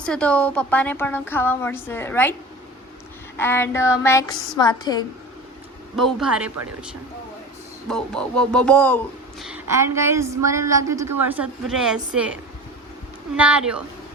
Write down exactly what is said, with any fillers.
તો પપ્પાને પણ ખાવા મળશે, રાઈટ? એન્ડ મેક્સ માથે બહુ ભારે પડ્યો છે, બહુ બહુ બહુ બહુ બહુ એન્ડ ગાઈઝ મને એવું લાગ્યું હતું કે વરસાદ રહેશે, ના રહ્યો.